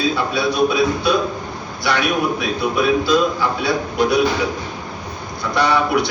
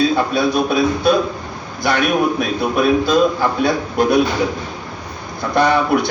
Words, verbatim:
आपल्याला जोपर्यंत जाणीव होत नाही तोपर्यंत आपल्यात बदल घडत. आता पुढच्या